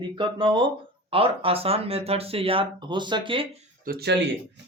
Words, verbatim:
दिक्कत ना हो और आसान मेथड से याद हो सके। तो चलिए